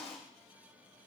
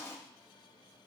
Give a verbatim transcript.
(no speech)